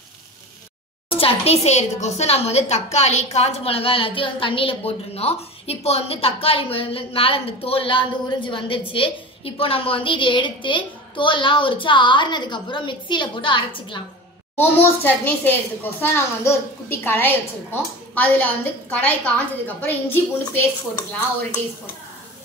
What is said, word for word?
சட்னி செய்யறதுக்கோசம் நம்ம வந்து தக்காளி காஞ்ச மிளகாய் எல்லாத்தையும் வந்து தண்ணியில போட்டுருந்தோம். இப்போ வந்து தக்காளி மேல இந்த தோல்லாம் வந்து உறிஞ்சு வந்துருச்சு. இப்போ நம்ம வந்து இதை எடுத்து தோல்லாம் உரிச்சு ஆறுனதுக்கு அப்புறம் மிக்சியில போட்டு அரைச்சிக்கலாம். மோமோஸ் சட்னி செய்யறதுக்கோசம் நாங்கள் வந்து ஒரு குட்டி கடாய் வச்சிருக்கோம். அதுல வந்து கடாய் காஞ்சதுக்கு அப்புறம் இஞ்சி பூண்டு பேஸ்ட் போட்டுக்கலாம் ஒரு டீஸ்பூன்.